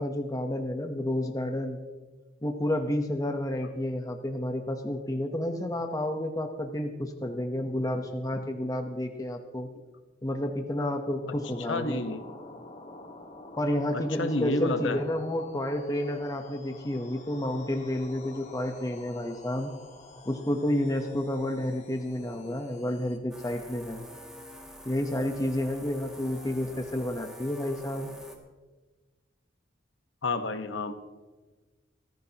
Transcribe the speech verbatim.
का जो गार्डन है ना, रोज गार्डन, वो पूरा बीस हजार वैरायटी है यहाँ पे हमारे पास ऊटी में। तो भाई साहब आप आओगे तो आपका दिल खुश कर देंगे हम, गुलाब सुहा के गुलाब दे के आपको, तो मतलब इतना आप खुश हो अच्छा जी। जाओगे। और यहाँ की जो अच्छा जी, ये स्पेशल बात चीज़ है। है ना, वो टॉय ट्रेन अगर आपने देखी होगी तो माउंटेन रेलवे पे जो टॉय ट्रेन है भाई साहब, उसको तो यूनेस्को का वर्ल्ड हेरिटेज मिला हुआ है, वर्ल्ड हेरिटेज साइट में है। यही सारी चीज़ें हैं जो यहाँ पे ऊटी को स्पेशल बनाती है भाई साहब। हाँ भाई हाँ।